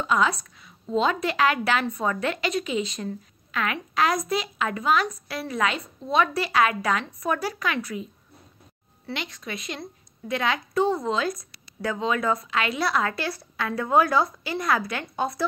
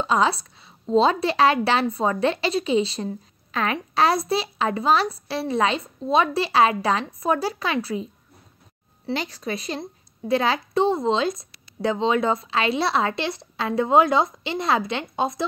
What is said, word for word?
ask what they had done for their education, and as they advance in life, what they had done for their country. Next question. There are two worlds, the world of idler artist and the world of inhabitant of the